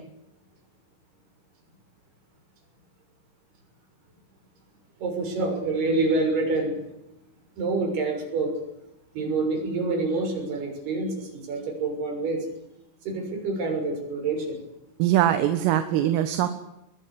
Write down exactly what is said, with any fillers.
Oh, for sure, really well written. No one can explore the human human emotions and experiences in such a profound ways. It's a difficult kind of exploration. Yeah, exactly. You know, some